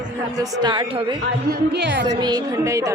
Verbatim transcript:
start হবে, আমি এইখানটাই